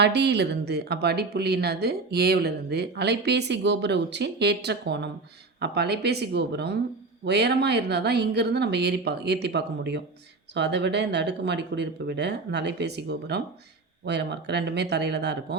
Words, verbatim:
அடியிலிருந்து, அப்போ அடிப்புள்ளினது ஏவிலிருந்து அலைபேசி கோபுர உச்சியின் ஏற்ற கோணம். அப்போ அலைபேசி கோபுரம் உயரமாக இருந்தால் தான் இங்கேருந்து நம்ம ஏறி பா ஏற்றி பார்க்க முடியும். ஸோ அதை விட இந்த அடுக்குமாடி குடியிருப்பை விட அந்த அலைபேசி கோபுரம் உயரமாக இருக்குது. ரெண்டுமே தரையில் தான் இருக்கும்.